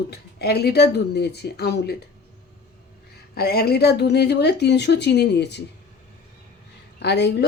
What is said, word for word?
এক লিটার দুধ নিয়েছি আমুলের, আর এক লিটার দুধ নিয়েছি বলে তিনশো চিনি নিয়েছি। আর এইগুলো